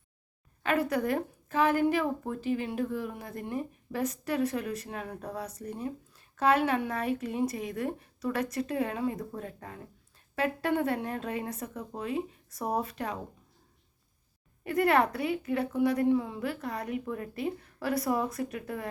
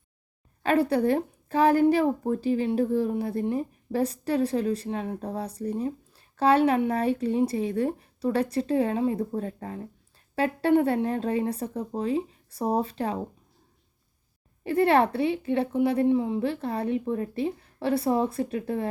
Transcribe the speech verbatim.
അടുത്തത് കാലിൻ്റെ ഉപ്പൂറ്റി വിണ്ടു കീറുന്നതിന് ബെസ്റ്റ് ഒരു സൊല്യൂഷനാണ് കേട്ടോ വാസ്ലിന്. കാൽ നന്നായി ക്ലീൻ ചെയ്ത് തുടച്ചിട്ട് വേണം ഇത് പുരട്ടാൻ. പെട്ടെന്ന് തന്നെ ഡ്രൈനസ്സൊക്കെ പോയി സോഫ്റ്റ് ആവും. ഇത് രാത്രി കിടക്കുന്നതിന് മുമ്പ് കാലിൽ പുരട്ടി ഒരു സോക്സ് ഇട്ടിട്ട്